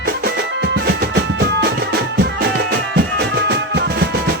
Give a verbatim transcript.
(no speech)